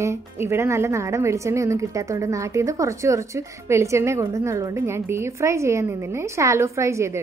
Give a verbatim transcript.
ഇവിടെ നല്ല നാടൻ വെളിച്ചെണ്ണയൊന്നും കിട്ടാത്തതുകൊണ്ട് നാട്ടിൽ നിന്ന് കുറച്ച് കുറച്ച് വെളിച്ചെണ്ണ കൊണ്ടുവന്നുള്ളതുകൊണ്ട് ഞാൻ ഡീപ് ഫ്രൈ ചെയ്യാൻ നിന്നിന് ഷാലോ ഫ്രൈ ചെയ്ത്